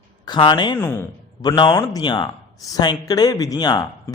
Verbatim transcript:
ਖਾਣੇ ਨੂੰ ਬਣਾਉਣ ਦੀਆਂ ਸੈਂਕੜੇ ਵਿਧੀਆਂ